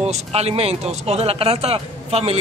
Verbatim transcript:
los alimentos o de la canasta familiar.